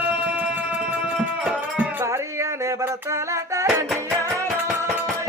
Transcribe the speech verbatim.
భార్యనే భర్తల